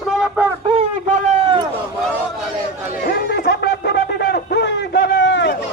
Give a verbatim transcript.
গণতন্ত্রের দুই গালে হিন্দু সম্রাজ্যবাদীদের দুই গালে